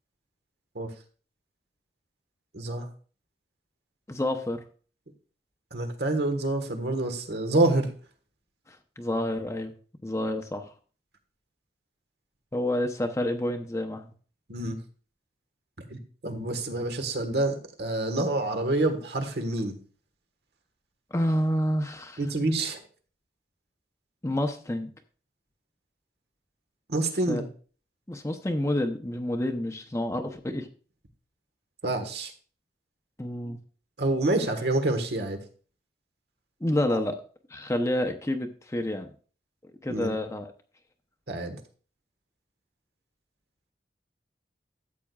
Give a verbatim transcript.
اوف. ظا ظافر. انا كنت عايز اقول ظافر برضه بس ظاهر. ظاهر، ايوه ظاهر صح. هو لسه فرق بوينت زي ما احنا. مم. طب بص بقى يا باشا السؤال ده، آه نوع عربية بحرف الميم. آه. ميتسوبيشي. ماستنج. بس ماستنج. بس ماستنج موديل مش موديل، مش نوع عربية. مينفعش. مم. او ماشي على فكرة ممكن امشيها عادي. لا لا لا، خليها keep it fair يعني مم. كده. تعال.